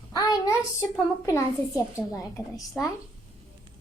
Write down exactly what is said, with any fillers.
Aynı şu Pamuk Prensesi yapacağız arkadaşlar.